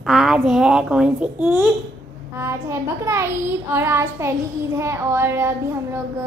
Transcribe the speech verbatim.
आज है कौन सी ईद? आज है बकरा ईद और आज पहली ईद है और अभी हम लोग